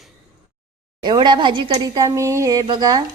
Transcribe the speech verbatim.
एवढ्या भाजी करिता मी हे बघा